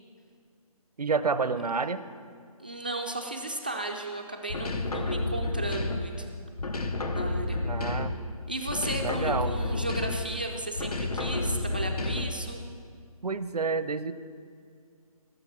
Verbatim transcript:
E já trabalhou na área? Não, só fiz estágio. Acabei não, não me encontrando muito na área. Ah, E você, legal. com, com geografia, você sempre quis trabalhar com isso? Pois é, desde